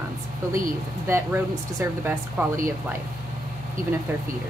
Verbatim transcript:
believe that rodents deserve the best quality of life, even if they're feeders.